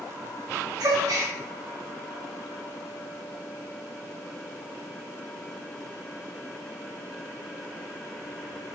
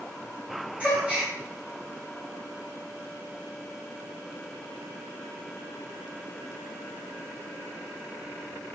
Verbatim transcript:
(no speech)